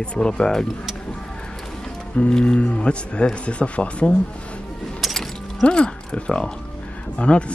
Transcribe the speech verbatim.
It's a little bag. Mm, what's this? Is this a fossil? Ah, it fell. Oh no, this